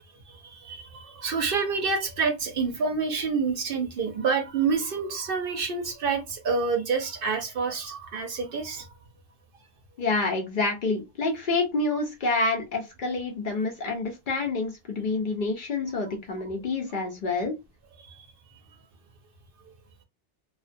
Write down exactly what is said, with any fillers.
Social media spreads information instantly, but misinformation spreads uh, just as fast as it is. Yeah, exactly. Like fake news can escalate the misunderstandings between the nations or the communities as well.